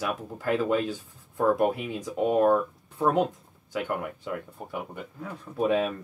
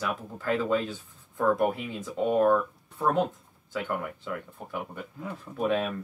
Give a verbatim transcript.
example, would pay the wages for Bohemians or for a month. Say Conway. Sorry, I fucked that up a bit. Yeah, but um,